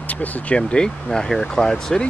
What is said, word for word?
This is Jim D, now here at Clyde City.